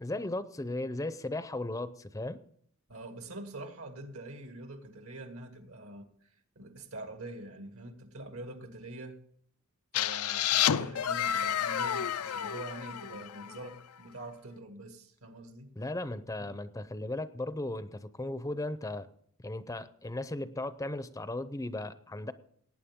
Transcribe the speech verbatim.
زي الغطس كده، زي السباحة والغطس، فاهم؟ اه بس انا بصراحه ضد اي رياضه قتاليه انها تبقى استعراضيه، يعني فاهم انت بتلعب رياضه قتاليه فتفتكر ان هي هتبقى حقيقيه، مش اللي هو يعني تبقى منظرك بتعرف تضرب بس، فاهم قصدي؟ لا لا، ما انت ما انت خلي بالك برضو، انت في الكونغ فو ده انت، يعني انت الناس اللي بتقعد تعمل استعراضات دي بيبقى عندها